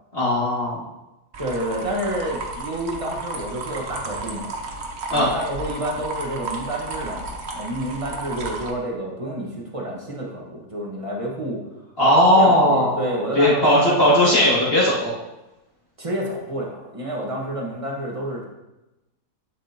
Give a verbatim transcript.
啊，对对对，但是由于当时我是做大客户嘛，啊，大客户一般都是这个名单制的，我们名单制就是说这个不用你去拓展新的客户，就是你来维护。哦，对，我别保住保住现有的，别走。其实也走不了，因为我当时的名单制都是